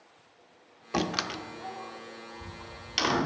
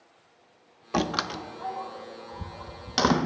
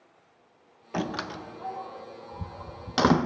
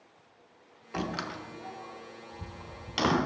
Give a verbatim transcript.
(no speech)